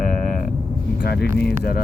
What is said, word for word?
গাড়ি নিয়ে যারা